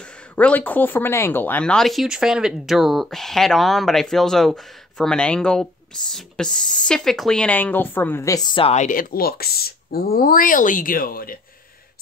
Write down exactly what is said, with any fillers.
really cool from an angle. I'm not a huge fan of it head-on, but I feel as though from an angle, specifically an angle from this side, it looks really good.